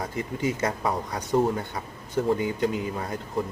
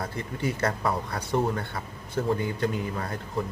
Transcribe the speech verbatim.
สาธิตวิธีการเป่าคาซูนะครับซึ่งวันนี้จะมีมาให้ทุกคน